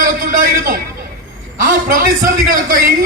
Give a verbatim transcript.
ഉണ്ടായിരുന്നു. ആ പ്രതിസന്ധികളൊക്കെ